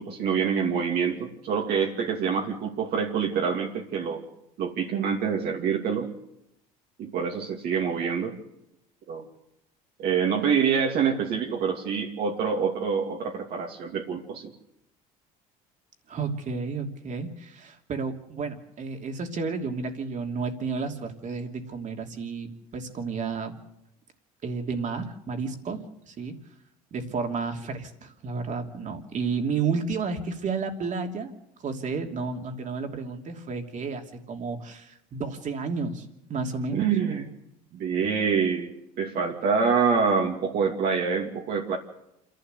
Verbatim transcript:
o si no vienen en movimiento. Solo que este que se llama así pulpo fresco, literalmente es que lo, lo pican antes de servírtelo y por eso se sigue moviendo. Pero, eh, no pediría ese en específico, pero sí otro, otro, otra preparación de pulpo, sí. Ok, ok. Pero bueno, eh, eso es chévere. Yo mira que yo no he tenido la suerte de, de comer así, pues comida eh, de mar, marisco, ¿sí? De forma fresca, la verdad, no. Y mi última vez que fui a la playa, José, no, aunque no me lo preguntes, fue que hace como doce años, más o menos. Bien, te falta un poco de playa, ¿eh? Un poco de playa.